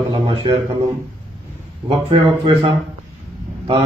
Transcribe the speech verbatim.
Share कंदुमि वक़्फ़े वक़्फ़े सां।